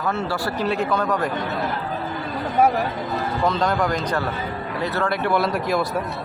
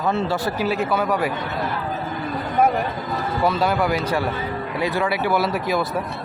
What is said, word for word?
এখন দর্শক কিনলে কি কমে পাবে? কম দামে পাবে ইনশাল্লাহ। তাহলে এই জোড়াটা একটু বলেন তো কী অবস্থা?